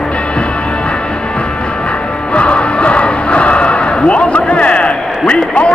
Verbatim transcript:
Once again, we are